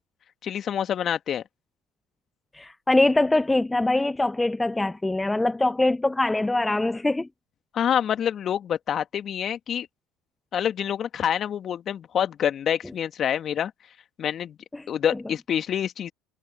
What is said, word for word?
Chilli samosa बनाते हैं। पनीर तक तो ठीक था भाई, ये चॉकलेट का क्या सीन है? मतलब चॉकलेट तो खाने दो आराम से। हाँ हाँ, मतलब लोग बताते भी हैं कि, मतलब जिन लोगों ने खाया ना वो बोलते हैं बहुत गंदा एक्सपीरियंस रहा है मेरा। मैंने ज- उधर स्पेशली इस चीज